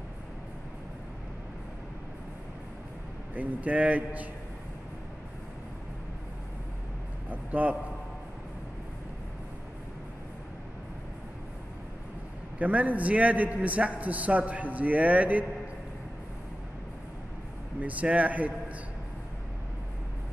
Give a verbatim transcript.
إنتاج الطاقة. كمان زيادة مساحة السطح، زيادة مساحة